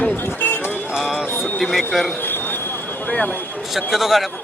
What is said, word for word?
सुट्टी मेकर शक्यतो गाड्या